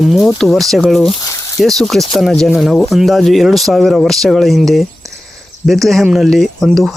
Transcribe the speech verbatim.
ಮೂವತ್ತು ವರ್ಷಗಳು. ಯೇಸು ಕ್ರಿಸ್ತನ ಜನನವು ಅಂದಾಜು ಎರಡು ಸಾವಿರ ವರ್ಷಗಳ ಹಿಂದೆ ಬೆತ್ಲೆಹೇಮ್ನಲ್ಲಿ ಒಂದು